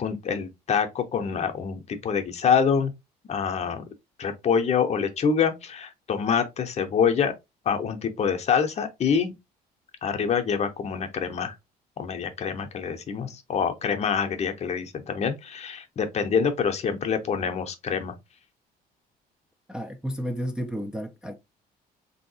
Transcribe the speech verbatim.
el taco con uh, un tipo de guisado, uh, repollo o lechuga, tomate, cebolla, uh, un tipo de salsa y arriba lleva como una crema o media crema que le decimos, o crema agria que le dicen también, dependiendo, pero siempre le ponemos crema. Ah, justamente eso te iba a preguntar.